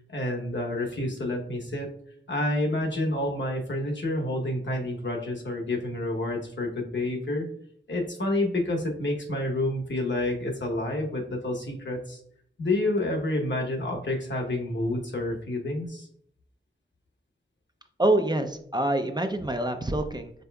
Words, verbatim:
and uh, refused to let me sit. I imagine all my furniture holding tiny grudges or giving rewards for good behavior. It's funny because it makes my room feel like it's alive with little secrets. Do you ever imagine objects having moods or feelings? Oh, yes, I imagine my lamp sulking,